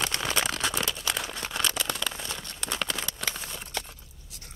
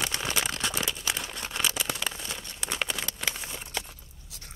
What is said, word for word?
(no speech)